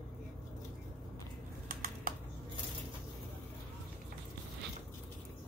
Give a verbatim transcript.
(no speech)